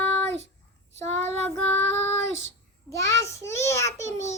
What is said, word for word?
guys. Salah guys. Gasli hati nih.